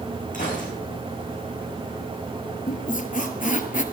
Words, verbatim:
(no speech)